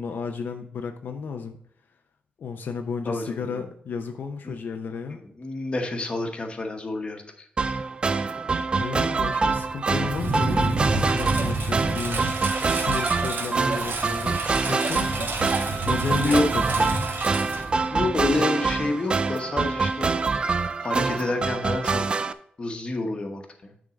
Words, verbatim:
Bunu acilen bırakman lazım. on sene boyunca Abi, sigara yazık olmuş o ciğerlere ya. Nefes alırken falan zorluyor artık. Yok öyle bir şey yok da sadece işte hareket ederken falan hızlı yoruluyorum artık yani.